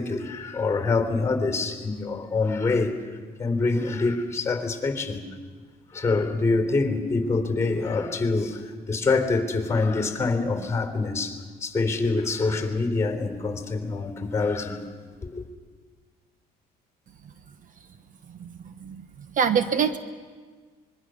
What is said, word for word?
or helping others in your own way can bring deep satisfaction. So, do you think people today are too distracted to find this kind of happiness, especially with social media and constant uh, comparison? Yeah, definitely.